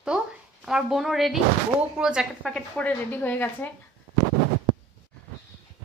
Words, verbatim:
তো আমার বোনও রেডি, ও পুরো জ্যাকেট প্যাকেট করে রেডি হয়ে গেছে।